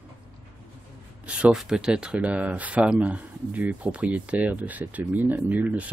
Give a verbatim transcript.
Sauf peut-être la femme du propriétaire de cette mine, nul ne se